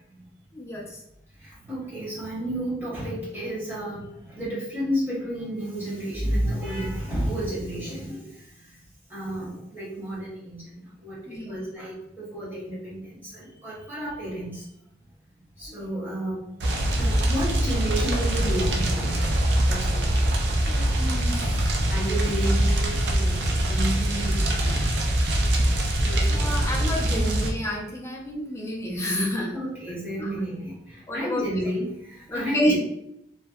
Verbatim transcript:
Yes. Okay, so our new topic is uh, the difference between new generation and the old old generation, uh, like modern age and what it was like before the independence and for, for our parents. So, uh, what generation do you belong to? First of all, are you related to something? Uh, I'm not Gen Z. I think I'm in millennial. Okay, so you're millennial. What I'm about Gen you? Z. I'm Gen Okay.